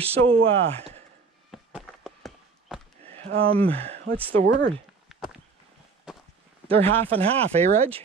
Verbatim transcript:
so, uh, um, what's the word? They're half and half, eh, Reg?